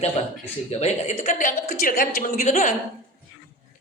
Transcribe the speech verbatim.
Kenapa? Bayangkan, itu kan dianggap kecil kan, cuma begitu doang.